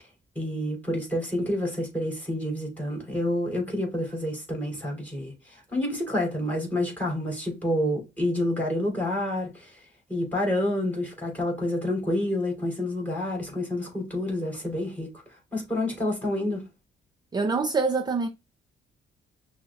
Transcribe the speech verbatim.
E por isso deve ser incrível essa experiência, assim, de ir visitando. Eu eu queria poder fazer isso também, sabe, de não de bicicleta, mas mais de carro, mas tipo, ir de lugar em lugar, ir parando e ficar aquela coisa tranquila, e conhecendo os lugares, conhecendo as culturas, deve ser bem rico. Mas por onde que elas estão indo? Eu não sei exatamente